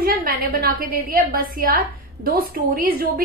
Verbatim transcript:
मैंने बना के दे दिया। बस यार दो स्टोरीज जो भी